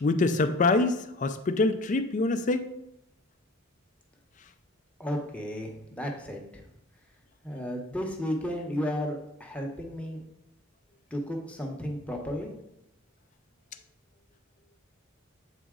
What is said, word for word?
With a surprise hospital trip, you wanna say? Okay, that's it. Uh, this weekend, you are helping me to cook something properly.